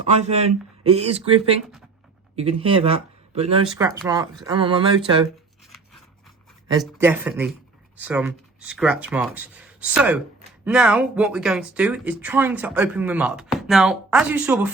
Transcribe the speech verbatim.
iPhone, it is gripping. You can hear that, but no scratch marks. And on my Moto, there's definitely some scratch marks. So, now what we're going to do is trying to open them up. Now, as you saw before,